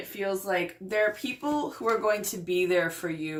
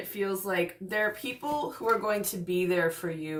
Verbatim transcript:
It feels like there are people who are going to be there for you